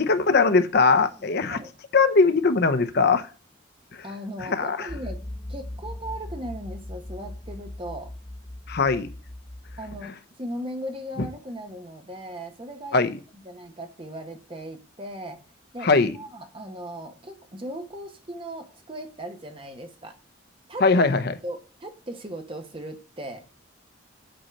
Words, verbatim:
短くなるんですか？えー、はちじかんで短くなるんですか？あの、やっぱりね、血行が悪くなるんですよ、座ってると。はい。あの血の巡りが悪くなるので、それがいいんはい。じゃないかって言われていて、で、今、はい。あの結構乗降式の机ってあるじゃないですか。立っはいはいはいはい。て仕事、立って仕事をするって